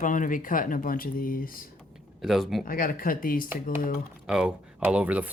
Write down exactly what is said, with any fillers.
But I'm going to be cutting a bunch of these. Those I got to cut these to glue. Oh, all over the